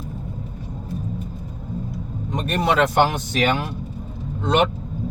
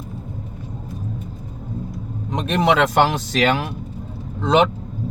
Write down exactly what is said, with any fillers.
เมื่อกี้มัวแต่ฟังเสียงรถ